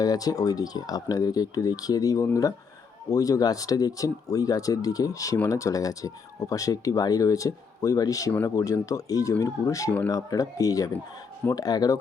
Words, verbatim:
গেছে ওই দিকে। আপনাদেরকে একটু দেখিয়ে দিই বন্ধুরা, ওই যে গাছটা দেখছেন ওই গাছের দিকে সীমানা চলে গেছে। ওপাশে একটি বাড়ি রয়েছে, ওই বাড়ির সীমানা পর্যন্ত এই জমির পুরো সীমানা আপনারা পেয়ে যাবেন। মোট এগারো